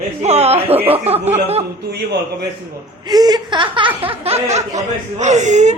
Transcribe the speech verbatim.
বেশি ভুল তুই বল কবে বেশি বল এ কবে বেশি বল